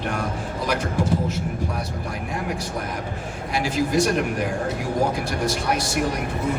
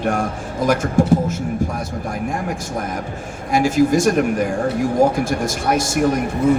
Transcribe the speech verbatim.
Uh, electric propulsion and plasma dynamics lab, and if you visit them there, you walk into this high-ceilinged room